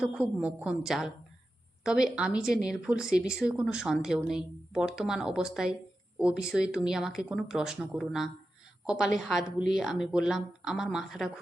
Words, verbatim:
তো খুব মোক্ষম চাল। তবে আমি যে নির্ভুল সে বিষয়ে কোনো সন্দেহ নেই। বর্তমান অবস্থায় ও বিষয়ে তুমি আমাকে কোনো প্রশ্ন করো না। কপালে হাত বুলিয়ে আমি বললাম, আমার মাথাটা